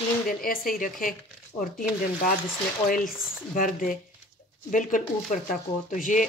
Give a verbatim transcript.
तीन दिन ऐसे ही रखे और तीन दिन बाद इसमें ऑयल भर दे बिल्कुल ऊपर तक हो, तो ये